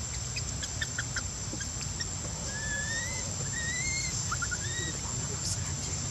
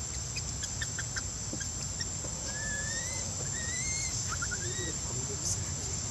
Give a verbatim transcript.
(no speech)